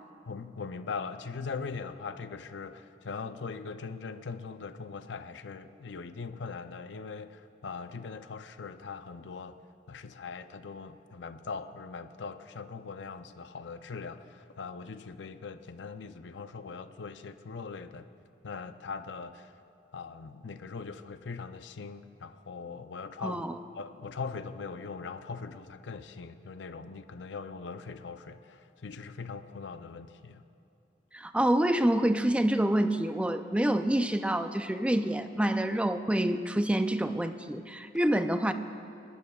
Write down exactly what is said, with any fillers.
我我明白了。其实，在瑞典的话，这个是想要做一个真正正宗的中国菜，还是有一定困难的，因为啊、呃这边的超市它很多呃食材它都买不到，或者买不到像中国那样子好的质量。啊、我就举个一个简单的例子，比方说我要做一些猪肉类的，那它的啊、那个肉就是会非常的腥，然后我要焯哦，我我焯水都没有用，然后焯水之后它更腥，就是那种你可能要用冷水焯水，所以这是非常苦恼的问题。哦，为什么会出现这个问题？我没有意识到，就是瑞典卖的肉会出现这种问题。日本的话。